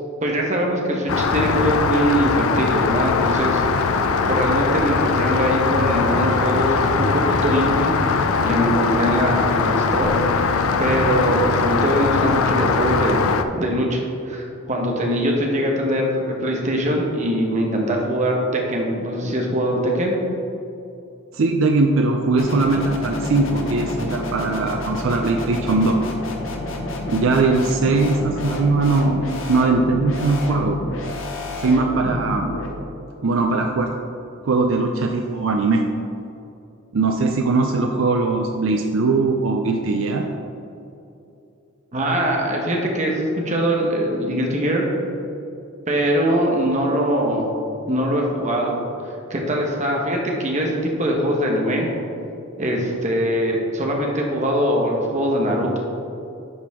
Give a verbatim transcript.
Pues ya sabemos que Switch tiene juegos muy infantiles, ¿no? Entonces, pues realmente mientras tenga ahí como algunos juegos un poquito indie que me mantenga distraído. Pero sobre todo me gustan mucho los juegos de, de lucha. Cuando tenía, yo te llegué a tener PlayStation y me encantaba jugar Tekken. No sé si has jugado Tekken. Sí, Tekken, pero jugué solamente hasta el cinco, que es era para consola PlayStation dos. Ya del seis hacia arriba no, no entendí no juego. Soy más para, bueno, para jugar juegos de lucha tipo anime. No sé si conoces los juegos los Blaze Blue o Guilty Gear. Ah, fíjate que he escuchado el, el Guilty Gear, pero no lo, no lo he jugado. ¿Qué tal está? Fíjate que yo ese tipo de juegos de anime, este, solamente he jugado los juegos de Naruto.